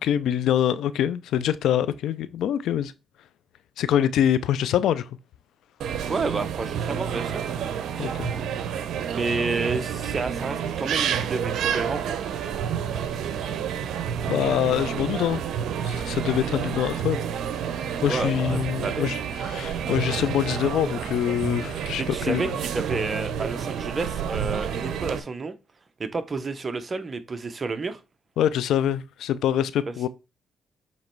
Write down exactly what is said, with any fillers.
Ok, millénaire d'un- Ok, ça veut dire que t'as... Ok, ok. Bon, ok, vas-y. C'est quand il était proche de sa mort, du coup. Ouais, bah, proche de sa mort, bien sûr. Ok. Mais ça, ça reste quand même une devait être cohérent. Bah, je m'en doute, hein. Ça devait être un humain incroyable. Moi, je Ouais, suis... bah, Moi, je- moi, j'ai seulement dix-neuf ans, donc euh... je sais Mais pas tu plus... savais qu'il avait euh, à Los Angeles euh, une étoile à son nom, mais pas posée sur le sol, mais posée sur le mur? Ouais, je savais. C'est par respect Parce- pour...